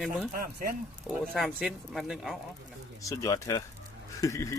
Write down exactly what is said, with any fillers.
เมื่อสามเซนโอ้สามเซนมันหนึ่งเอาสุดยอดเธอ